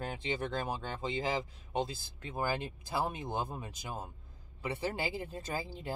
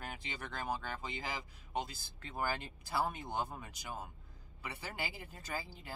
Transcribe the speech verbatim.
If you have your grandma and grandpa, you have all these people around you. Tell them you love them and show them. But if they're negative, they're dragging you down.